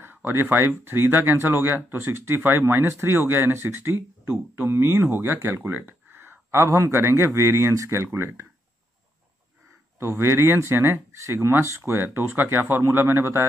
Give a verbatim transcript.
और ये five three दा कैंसिल हो गया तो सिक्सटी फाइव माइनस थ्री हो गया यानी सिक्सटी टू। तो मीन हो गया कैलकुलेट। अब हम करेंगे वेरिएंस कैलकुलेट। तो वेरिएंस यानी सिग्मा स्क्वायर, तो उसका क्या फॉर्मूला मैंने बताया